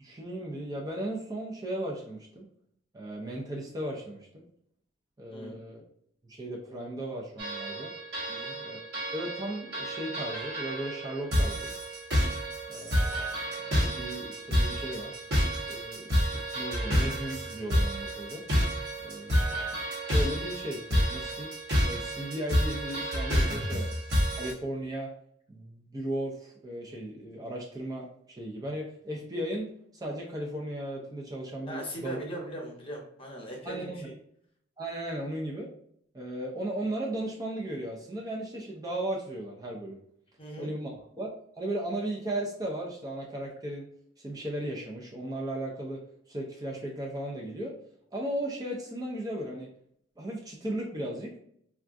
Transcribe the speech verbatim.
Düşüneyim bir. Ya ben en son şeye başlamıştım. E, Mentalist'e başlamıştım. E, Hı. Bu şeyde Prime'da var şu an galiba. Hı. E, Böyle tam şey tarzı, biraz böyle Sherlock tarzı. E, bir, işte bir şey var. E, ne oluyor? Mezun diyorlar mesela. E, Böyle bir şey. Nasıl? E, C B I diye bir tane şey var. California Bureau of e, şey e, araştırma şeyi gibi. Hani F B I'ın sadece Kaliforniya eyaletinde çalışan Ha, bir Sibel dalı. biliyorum biliyorum biliyorum. Aynen F B I gibi bir Aynen, şey. aynen, aynen onun gibi. Ee, ona, onlara danışmanlık veriyor aslında. Yani işte şey, dava açıyorlar her bölüm. Hı Öyle hı. bir mantık var. Hani böyle ana bir hikayesi de var. İşte ana karakterin işte bir şeyler yaşamış. Onlarla alakalı sürekli flashbackler falan da geliyor. Ama o şey açısından güzel böyle. Hani hafif çıtırlık birazcık.